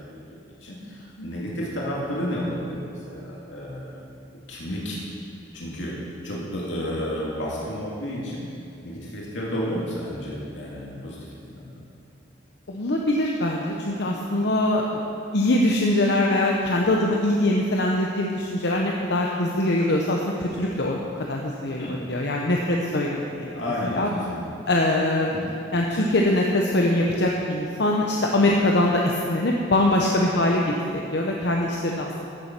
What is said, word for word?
için. Negatif tarafları ne olabilir mesela? Ee, kimlik. Çünkü çok e, baskın olduğu için negatif etkileri de olur mu sence? Yani pozitif. Olabilir bence. Çünkü aslında iyi düşünceler veya kendi adıma iyi diye nitelendirdiğim düşünceler ne kadar hızlı yayılıyorsa aslında kötülük de o kadar hızlı yayılabiliyor. Yani nefret söylemi. Aynen. Ee, yani Türkiye'de nefret söylemi yapacak bir insan işte Amerika'dan da esinlenip bambaşka bir hale getirebiliyor ve kendi işleri de aslında